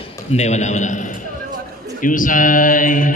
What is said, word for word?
Hindi, wala, wala. Yusay.